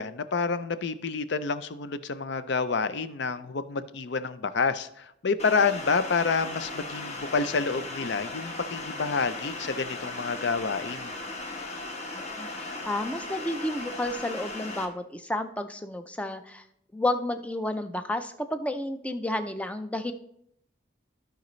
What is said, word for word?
na parang napipilitan lang sumunod sa mga gawain nang huwag mag-iwan ng bakas. May paraan ba para mas maging bukal sa loob nila yung pakikibahagi sa ganitong mga gawain? Ah, mas nagiging bukal sa loob ng bawat isa ang pagsunog sa huwag mag-iwan ng bakas kapag naiintindihan nila ang dahilan